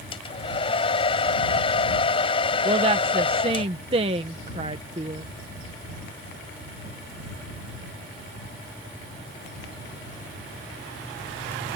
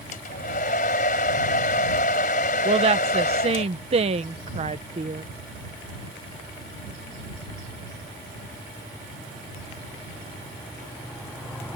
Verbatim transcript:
Well, that's the same thing, cried Felix.